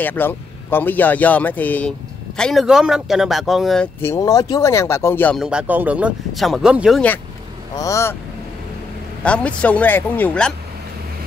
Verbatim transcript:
đẹp lận. Còn bây giờ dòm thì thấy nó gớm lắm, cho nên bà con Thiện cũng nói trước đó nha, bà con dòm đừng bà con đừng nói sao mà gớm dữ nha. Đó, đó Mitsu nó đây cũng nhiều lắm.